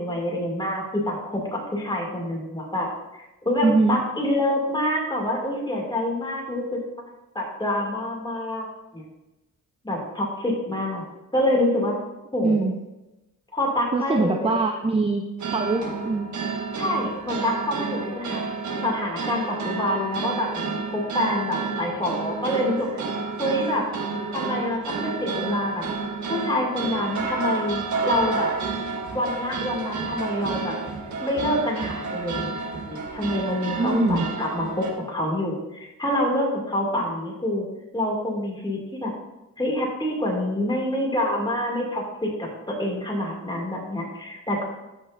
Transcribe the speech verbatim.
วัยเรียนมากที่แบบคบกับผู้ชายคนหนึ่งแล้วแบบอุ๊ยแบอืบอฮึตักอินเลิฟมากแบบว่าอุ๊ยเสียใจมากรู้สึกมากแบบดราม่ามากเนี่ยแบบท็อกซิกมากก็เลยรู้สึกว่าโหอืมพอตักรู้สึกเหมาอยู่ใน มือนแบบว่ามีเขาอืมใช่เหมือนตั๊กเข้ามาอยู่ในสถานสถานการณ์ปัจจุบันแล้วก็แบบคบแฟนแบบสายฝอก็เลยรู้สึกเฮ้ยแบบทำไมเราต้องไปเสียเวลากับผู้ชายคนนั้นทำไมเราแบบวันนั้นวันนั้นทำไมเราแบบไม่เลิกกันหาไปเลยทำไมเรายังอืต้องมแบบกลับมาคบของเขาอยู่ถ้าเราเลิกกับเขาป่านนี้คือเราคงมีชีวิตที่แบบเฮ้ยแฮปปี้กว่านี้ไม่ไม่ดราม่าไม่ท็อกซิกกับตัวเองขนาดนั้นแบบเนี้ยแต่